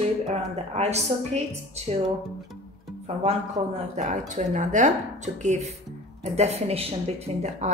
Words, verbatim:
around the eye socket to from one corner of the eye to another to give a definition between the